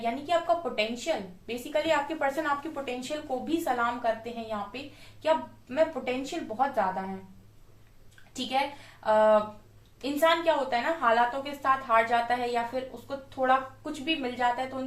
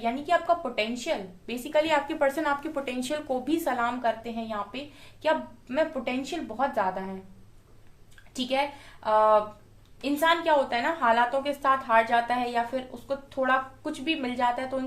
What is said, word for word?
यानी कि आपका पोटेंशियल, बेसिकली आपके पर्सन आपके पोटेंशियल को भी सलाम करते हैं यहाँ पे कि अब मैं पोटेंशियल बहुत ज्यादा है, ठीक है। आ, इंसान क्या होता है ना, हालातों के साथ हार जाता है या फिर उसको थोड़ा कुछ भी मिल जाता है तो